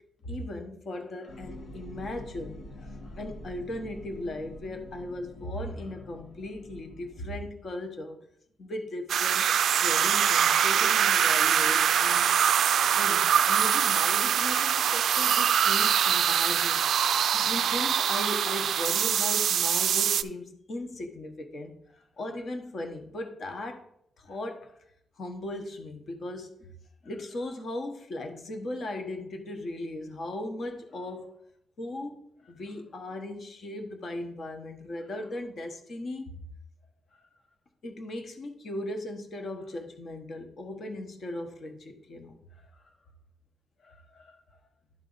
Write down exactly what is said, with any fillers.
even further and imagine an alternative life where I was born in a completely different culture with different traditions, different values, and you know, maybe my education structure would change entirely. And things I, I worry about now would seem insignificant or even funny, but that thought humbles me because it shows how flexible identity really is, how much of who we are is shaped by environment rather than destiny. It makes me curious instead of judgmental, open instead of rigid, you know.